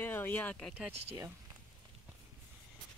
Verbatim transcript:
Ew, yuck, I touched you.